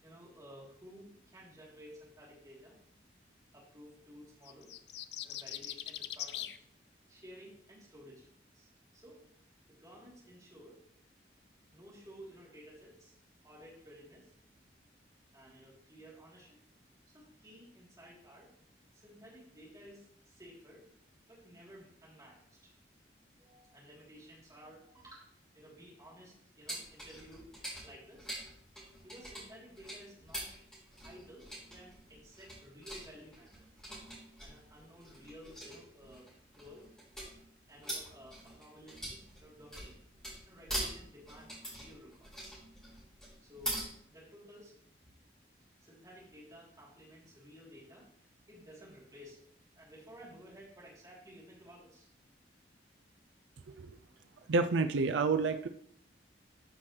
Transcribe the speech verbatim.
You know, uh, who can generate synthetic data, approve tools model, you know, validation requirement, sharing and storage rules. So the governments ensure no show, you know, data sets, audit readiness, and you know, clear ownership. So the key insights are synthetic data is safer but never unmatched. And limitations are, you know, be honest, you know, interview like this. Because synthetic data is not idle when exact real value matters. And an unknown real, you know, uh, world and uh, anomaly, you know, domain, the regulation demands real records. So that purpose, synthetic data complements real data. It doesn't replace it. And before I move ahead, what exactly you think about this? Definitely, I would like to